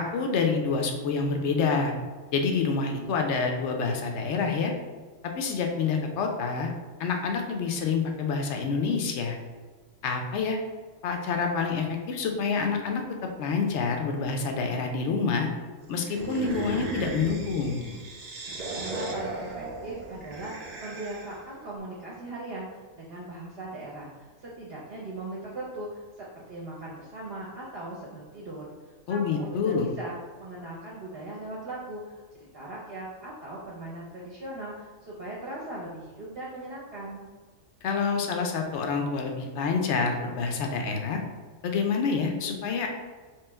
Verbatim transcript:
Aku dari dua suku yang berbeda. Jadi di rumah itu ada dua bahasa daerah ya. Tapi sejak pindah ke kota, anak-anak lebih sering pakai bahasa Indonesia. Apa ya? Pak, cara paling efektif supaya anak-anak tetap lancar berbahasa daerah di rumah meskipun lingkungannya tidak mendukung. Cara paling efektif adalah membiasakan komunikasi harian dengan bahasa daerah, setidaknya di momen tertentu seperti makan bersama atau sebelum tidur. Oh Kamu juga gitu. bisa mengenalkan budaya lewat lagu, cerita rakyat, atau permainan tradisional supaya terasa lebih hidup dan menyenangkan. Kalau salah satu orang tua lebih lancar berbahasa daerah, bagaimana ya supaya